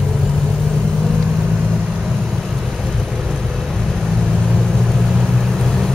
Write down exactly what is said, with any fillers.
(no speech)